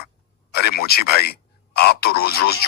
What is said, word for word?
अरे मोची भाई, आप तो रोज रोज